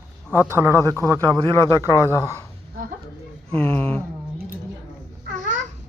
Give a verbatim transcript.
ਆ ਥੱਲੜਾ ਦੇਖੋ ਤਾਂ ਕਿਆ ਵਧੀਆ ਲੱਗਦਾ ਕਾਲਾ ਜਿਹਾ। ਹੂੰ